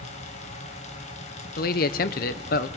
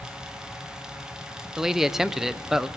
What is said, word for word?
The lady attempted it, but